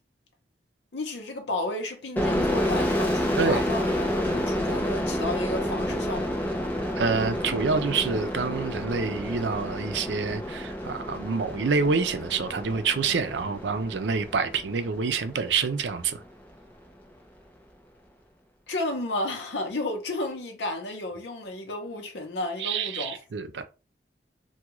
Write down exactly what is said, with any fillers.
你指这个保卫是并肩作战，然对。后起到的一个防止效果。呃，主要就是当人类遇到了一些啊、某一类危险的时候，它就会出现，然后帮人类摆平那个危险本身，这样子。这么有正义感的、有用的一个物群呢，一个物种。是的。